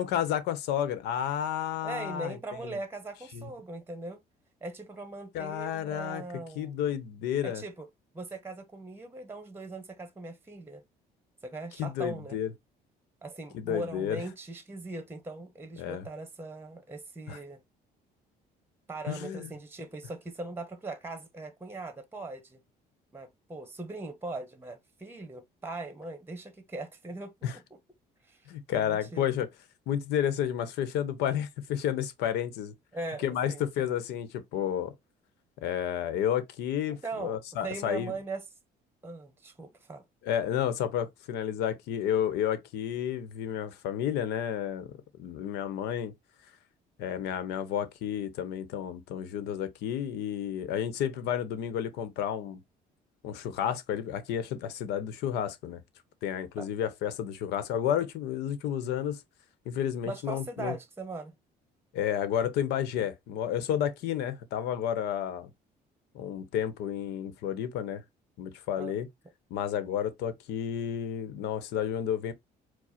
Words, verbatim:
Não casar com a sogra. É, e Ah, nem pra mulher casar com o entendi. sogro, entendeu? É tipo pra manter Caraca, que a. É doideira. tipo, você casa comigo e dá uns dois anos você casa com minha filha. Você é Que chatão, né? doideira. Assim, Que doideira. moralmente esquisito. Então, eles É. botaram essa, esse parâmetro assim de tipo, isso aqui você não dá pra cuidar. Casa, é, cunhada, pode. Mas, pô, sobrinho, pode. Mas filho, pai, mãe, deixa aqui quieto, entendeu? É do Caraca, tipo. poxa, muito interessante, mas fechando, pare- fechando esse parênteses, o que É, mais tu sim. fez assim, tipo, é, eu aqui f- Então, sa- veio minha saí. mãe nessa. Ah, desculpa, fala. É, não, só para finalizar aqui, eu, eu aqui vi minha família, né? Minha mãe, é, minha, minha avó aqui também estão tão tão juntas aqui, e a gente sempre vai no domingo ali comprar um, um churrasco. Ali, aqui é a cidade do churrasco, né? Tipo, tem a- Ah, inclusive a festa do churrasco. Agora, ultim- nos últimos anos, mas infelizmente, qual não, não. cidade que você mora? É, agora eu tô em Bagé. Mo- Eu sou daqui, né? Eu tava agora há um tempo em Floripa, né? Como eu te Ah, falei. Mas agora eu tô aqui na cidade onde eu venho.